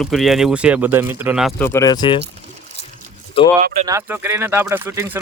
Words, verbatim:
શુક્રિયા ને એવું છે, બધા મિત્રો નાસ્તો કરે છે. તો આપણે નાસ્તો કરીને તો આપણે શૂટિંગ